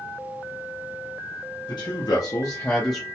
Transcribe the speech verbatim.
The two vessels had as